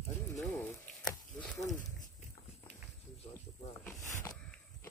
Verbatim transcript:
I don't know. This one seems like the brush.